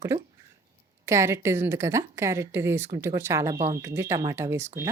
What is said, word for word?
ఇప్పుడు క్యారెట్ ఇది ఉంది కదా, క్యారెట్ ఇది వేసుకుంటే కూడా చాలా బాగుంటుంది, టమాటా వేసుకున్నా.